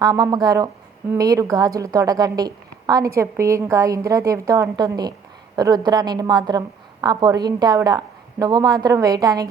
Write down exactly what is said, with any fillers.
అమ్మమ్మ గారు మీరు గాజులు తొడగండి అని చెప్పి ఇంకా ఇందిరాదేవితో అంటుంది. రుద్రాణిని మాత్రం ఆ పొరుగింటి ఆవిడ నువ్వు మాత్రం వేయటానికి